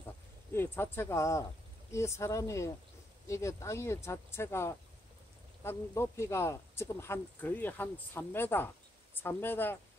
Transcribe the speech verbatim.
이 자체가 이 사람이 이게 땅이 자체가 땅 높이가 지금 한 거의 한 삼 미터 삼 미터